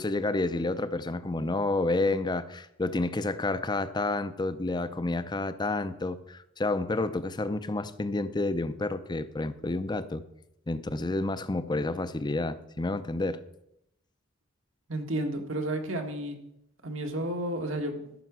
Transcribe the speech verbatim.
llegar y decirle a otra persona como no, venga, lo tiene que sacar cada tanto, le da comida cada tanto. O sea, un perro toca estar mucho más pendiente de un perro que, por ejemplo, de un gato. Entonces es más como por esa facilidad, ¿sí me hago entender? Entiendo, pero sabe que a mí, a mí eso, o sea, yo